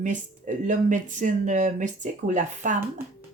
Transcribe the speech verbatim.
l'homme médecine mystique ou la femme